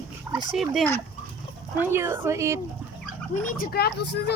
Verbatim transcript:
You save them. Now you eat. We need to grab those little